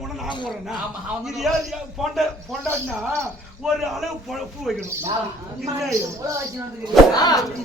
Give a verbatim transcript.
பொண்டாட்டினா ஒரு அளவு பூ வைக்கணும்.